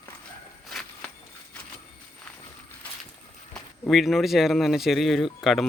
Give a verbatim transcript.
വീടിനോട് ചേർന്ന് തന്നെ ചെറിയൊരു കടമ്പ